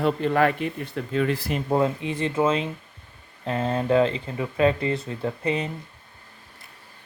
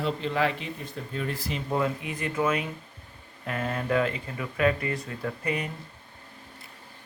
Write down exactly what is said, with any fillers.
I hope you like it. It's a very simple and easy drawing, and uh, you can do practice with the pen